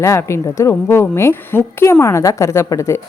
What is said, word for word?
அப்படின்றது ரொம்பவுமே முக்கியமானதாக கருதப்படுது.